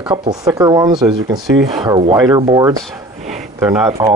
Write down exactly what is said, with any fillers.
A couple thicker ones, as you can see, are wider boards. They're not all